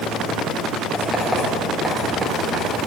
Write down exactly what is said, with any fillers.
(no speech)